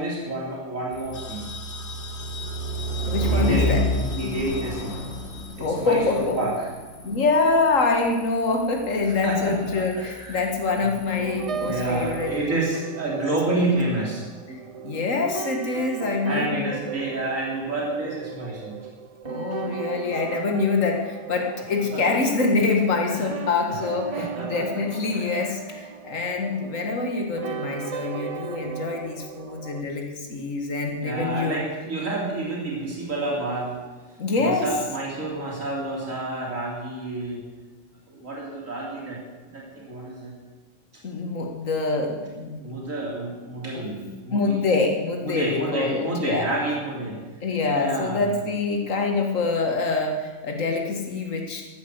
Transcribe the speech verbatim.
Just one more, one more thing. Which one is that? The day this one. It's oh, Mysore Pak. Yeah, I know. That's so true. That's one of my most Yeah, favorite. it is uh, globally famous, Yes, it is. I and it mean, is the uh, and birthplace is Mysore. oh, really? I never knew that. But it carries the name Mysore Park, so definitely yes. And whenever you go to Mysore, you do enjoy these foods and delicacies, and even Yeah, you. like you have even the Bisibala Bath, Masa, Yes, Mysore masala dosa, ragi. What is it? Ragi that that thing. What is it? mu- the Muda, mudai, mudi, mudde, mudde mude, we mude, call it. mude, Yeah. ragi mude. Yeah, so Yeah, that's the kind of a, a, a delicacy which